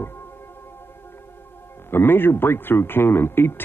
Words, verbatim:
A major breakthrough came in eighteen